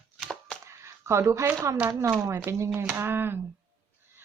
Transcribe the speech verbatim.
ขอดูไพ่ความรักหน่อยเป็นยังไงบ้าง